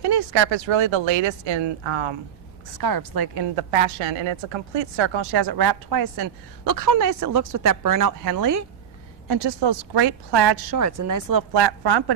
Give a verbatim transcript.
Finny scarf is really the latest in um, scarves, like in the fashion, and it's a complete circle. She has it wrapped twice, and look how nice it looks with that burnout Henley and just those great plaid shorts. A nice little flat front, but